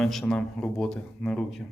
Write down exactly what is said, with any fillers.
Менше нам роботи на руки.